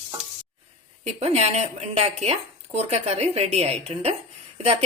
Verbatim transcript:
ഇപ്പൊ ഞാൻ ഉണ്ടാക്കിയ കൂർക്ക കറി റെഡി ആയിട്ടുണ്ട്. ഇത്